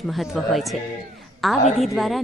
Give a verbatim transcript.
મહત્વ હોય છે. આ વિધિ દ્વારા